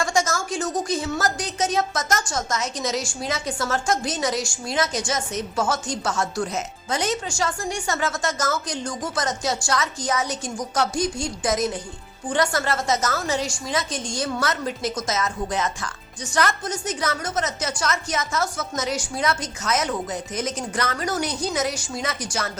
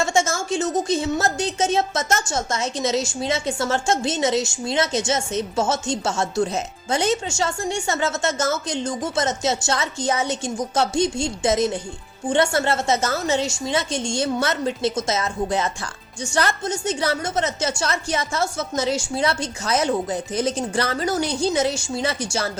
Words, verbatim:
गांव के लोगों की हिम्मत देखकर यह पता चलता है कि नरेश मीणा के समर्थक भी नरेश मीणा के जैसे बहुत ही बहादुर है। भले ही प्रशासन ने समरावता गांव के लोगों पर अत्याचार किया, लेकिन वो कभी भी डरे नहीं। पूरा समरावता गांव नरेश मीणा के लिए मर मिटने को तैयार हो गया था। जिस रात पुलिस ने ग्रामीणों पर अत्याचार किया था, उस वक्त नरेश मीणा भी घायल हो गए थे, लेकिन ग्रामीणों ने ही नरेश मीणा की जान